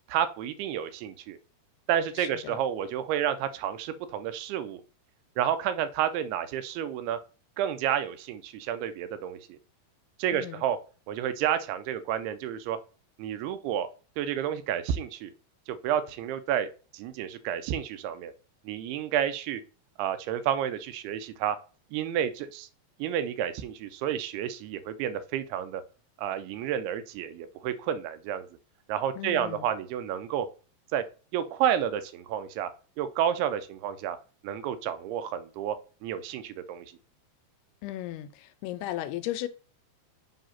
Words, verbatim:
他不一定有兴趣，但是这个时候我就会让他尝试不同的事物，然后看看他对哪些事物呢更加有兴趣，相对别的东西。这个时候我就会加强这个观念，就是说你如果对这个东西感兴趣，就不要停留在仅仅是感兴趣上面，你应该去啊、呃、全方位的去学习它，因为这因为你感兴趣，所以学习也会变得非常的啊、呃、迎刃而解，也不会困难这样子。然后这样的话，你就能够在又快乐的情况下，又高效的情况下，能够掌握很多你有兴趣的东西。嗯，明白了，也就是